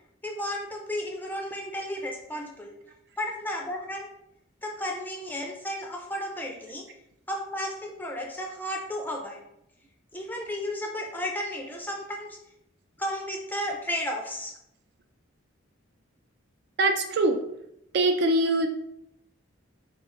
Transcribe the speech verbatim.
We want to be environmentally responsible, but on the other hand, the convenience and affordability of plastic products are hard to avoid. Even reusable alternatives sometimes come with the trade offs. That's true. Take reuse